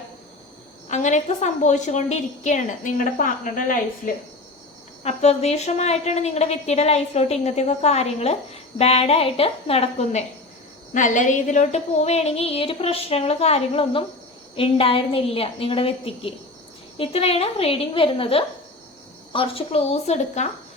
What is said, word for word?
അങ്ങനെയൊക്കെ സംഭവിച്ചുകൊണ്ടിരിക്കുകയാണ് നിങ്ങളുടെ പാർട്ട്ണറുടെ ലൈഫിൽ. അപ്രതീക്ഷിതമായിട്ടാണ് നിങ്ങളുടെ വ്യക്തിയുടെ ലൈഫിലോട്ട് ഇങ്ങനത്തെയൊക്കെ കാര്യങ്ങൾ ബാഡായിട്ട് നടക്കുന്നത്. നല്ല രീതിയിലോട്ട് പോവുകയാണെങ്കിൽ ഈ ഒരു പ്രശ്നങ്ങൾ കാര്യങ്ങളൊന്നും ഉണ്ടായിരുന്നില്ല നിങ്ങളുടെ വ്യക്തിക്ക്. ഇത്രയാണ് റീഡിങ് വരുന്നത്. കുറച്ച് ക്ലോസ് എടുക്കാം.